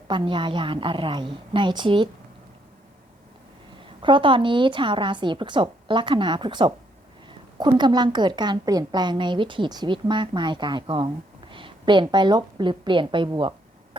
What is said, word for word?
ปัญญาญาณอะไรในชีวิตเพราะตอนนี้ชาวราศีพฤษภลัคนาพฤษภคุณกำลังเกิดการเปลี่ยนแปลงในวิถีชีวิตมากมายก่ายกองเปลี่ยนไปลบหรือเปลี่ยนไปบวก